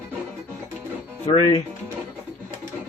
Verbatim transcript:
three,